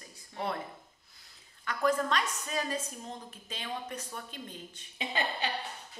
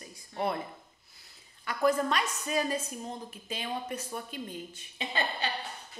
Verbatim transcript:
vocês. Hum. Olha, a coisa mais feia nesse mundo que tem é uma pessoa que mente.